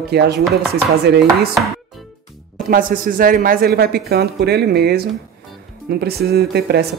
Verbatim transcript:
que ajuda vocês a fazerem isso. Quanto mais vocês fizerem, mais ele vai picando por ele mesmo. Não precisa ter pressa